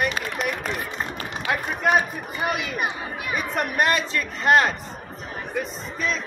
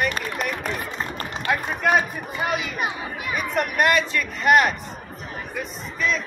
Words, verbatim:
Thank you, thank you. I forgot to tell you, it's a magic hat. The stick